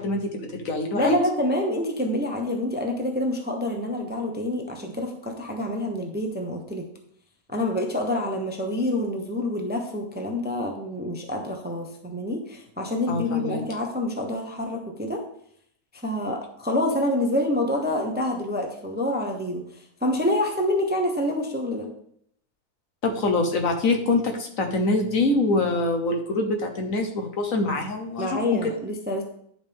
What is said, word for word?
لمّا أنتِ تبقي ترجعي له لا، لا، عادي. لا تمام، أنتِ كمّلي عادي يا بنتي، أنا كده، كده مش هاقدر إن أنا أرجع له تاني، عشان كده فكّرت حاجة أعملها من البيت زي ما قُلت لِك، أنا ما بقيتش أقدر على المشاوير والنزول واللَف والكلام ده، مش قادرة خلاص فاهماني؟ عشان آه البيبي بقى أنتِ فاهماكِ. عارفة مش هاقدر أتحرّك وكده، فخلاص أنا بالنسبة لي الموضوع ده انتهى دلوقتي، فبادوّر على غيره، فمش هالاقي أحسن منِّك يعني أسلّمه الشغل ده. طب خلاص ابعتي لي الcontacts بتاعة الناس دي و والكروت بتاعة الناس وهاتواصل معاها وهاشوفهم معايا كده. لسه